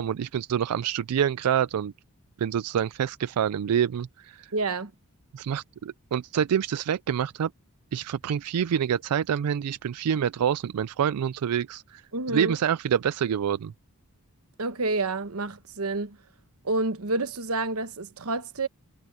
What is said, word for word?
und ich bin so noch am Studieren gerade und bin sozusagen festgefahren im Leben. Ja. Das macht, und seitdem ich das weggemacht habe, ich verbringe viel weniger Zeit am Handy, ich bin viel mehr draußen mit meinen Freunden unterwegs. Das Leben Mhm. ist einfach wieder besser geworden. Okay, ja, macht Sinn. Und würdest du sagen, dass es trotzdem